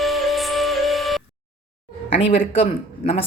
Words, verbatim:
அனைவருக்கும் நமஸ்காரம்.